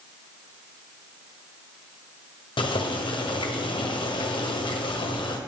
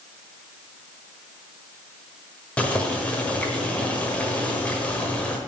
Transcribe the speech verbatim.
(no speech)